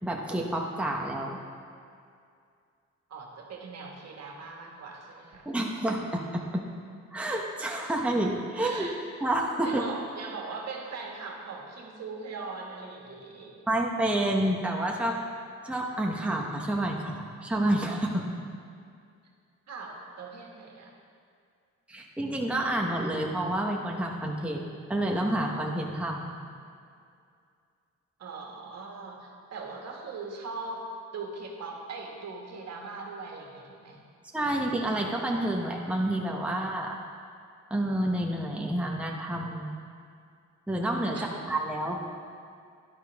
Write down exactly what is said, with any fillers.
แบบเคป๊อปจ๋าแล้ว อ๋อ จะเป็นแนว K-drama มากกว่าใช่ไหมคะ? ใช่ ใช่ อย่าบอก อย่าบอกว่าเป็นแฟนคลับของ Kim Soo Hyun อะไรอย่างงี้ ไม่เป็น แต่ว่าชอบ ชอบอ่านข่าวค่ะ ชอบอ่านข่าว ชอบอ่าน ข่าว ข่าวประเภทไหนอะ? จริง ๆ ก็อ่านหมดเลย เพราะว่าเป็นคนทำคอนเทนต์ ก็เลยต้องหาคอนเทนต์ทำ อ๋อ แต่ว่าก็คือชอบดู K-pop เอ๊ย ดู K-drama ด้วย อะไรอย่างงี้ถูกไหม? ใช่ จริง ๆ อะไรก็บันเทิงแหละ บางทีแบบว่า เออ เหนื่อย ๆ หางานทำ หรือนอกเหนือจากงานแล้ว